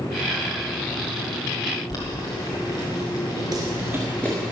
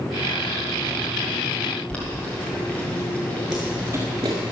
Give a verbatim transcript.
(no speech)